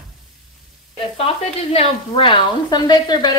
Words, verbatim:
The sausage is now brown. Some bits are better